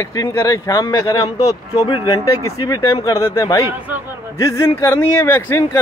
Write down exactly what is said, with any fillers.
Vaccine करें शाम में करें, हम तो चौबीस घंटे किसी भी टाइम कर देते हैं भाई। जिस दिन करनी है वैक्सीन कर